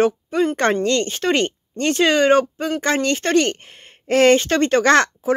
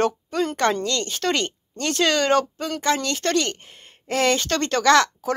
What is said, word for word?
ろっぷんかんにひとり、にじゅうろっぷんかんにひとり、えー、人々が殺